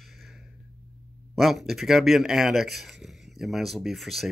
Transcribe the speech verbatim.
Well, if you're going to be an addict, it might as well be for safety.